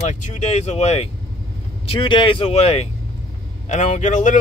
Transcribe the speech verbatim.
like two days away. Two days away. And I'm gonna literally